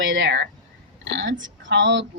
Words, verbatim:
way there. Uh, it's called